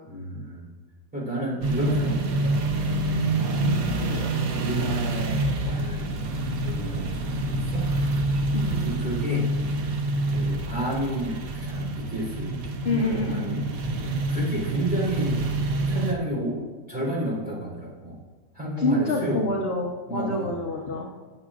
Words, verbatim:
음. 그 나는 이렇게 생각해. 아, 우리나라의 그 역사, 이쪽에 그 반이 비티에스 음. 그렇게 굉장히 차지하는 게 오, 절반이 넘다고 하더라고. 한국말의 진짜 수요. 맞아. 맞아, 맞아, 맞아.